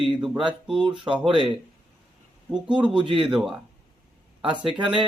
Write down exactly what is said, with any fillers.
দুবরাজপুর শহরে পুকুর বুঝিয়ে দেওয়া, আর সেখানে